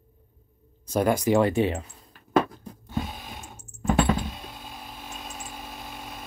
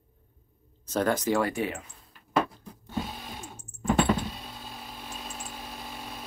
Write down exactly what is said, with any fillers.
So that's the idea.